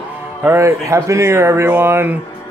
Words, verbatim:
All right, Happy New Year, everyone.